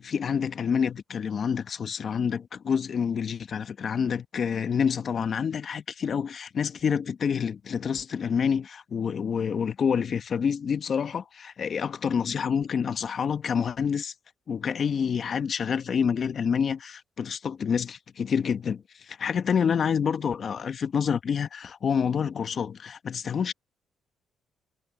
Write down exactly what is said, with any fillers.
في عندك ألمانيا بتتكلم، وعندك سويسرا، عندك جزء من بلجيكا على فكرة، عندك آه، النمسا طبعا، عندك حاجات كتير أوي. ناس كتيرة بتتجه لت- لدراسة الألماني و- و- والقوة اللي فيها. فدي دي بصراحة آه، أكتر نصيحة ممكن أنصحها لك كمهندس وكأي حد شغال في أي مجال. ألمانيا بتستقطب ناس كت- كتير جدا. الحاجة التانية اللي أنا عايز برضو ألفت نظرك ليها هو موضوع الكورسات. ما تستهونش